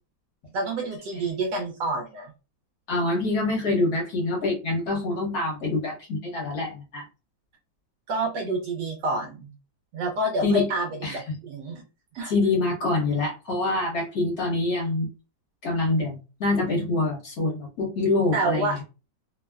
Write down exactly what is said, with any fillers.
เราต้องไปดูจีดีด้วยกันก่อนนะอ่างั้นพี่ก็ไม่เคยดูแบ็คพิงก็ไปงั้นก็คงต้องตามไปดูแบ็คพิงด้วยกันแล้วแหละนั่นนะก็ไปดูจีดีก่อน แล้วก็เดี๋ยวค่อยตามไปดูแบ็คพิงจีดีมาก่อนอยู่แล้วเพราะว่าแบ็คพิงตอนนี้ยังกำลังเดี๋ยวน่าจะไปทัวร์แบบโซนแบบพวกยุโรปอะไร